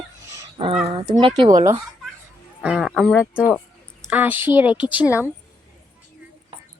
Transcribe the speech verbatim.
তোমরা কি বলো? আমরা তো আশি রেখেছিলাম,